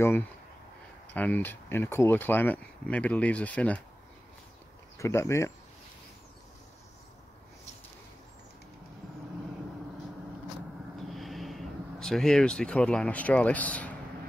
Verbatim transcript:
young and in a cooler climate, maybe the leaves are thinner. Could that be it? So here is the Cordyline australis.